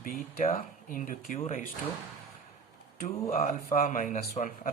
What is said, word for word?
beta into q raised to two alpha minus one.